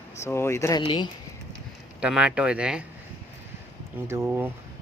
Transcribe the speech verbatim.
so ಇದರಲ್ಲಿ tomato ಇದೆ, ಇದು